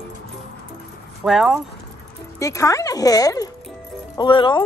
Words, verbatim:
Well, you kind of hid a little.